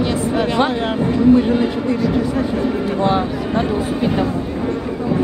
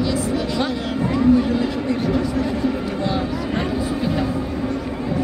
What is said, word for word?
Два? Мы же на четыре часа сейчас будем. Два. Надо успеть домой.